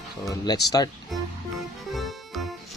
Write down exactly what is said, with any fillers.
So let's start.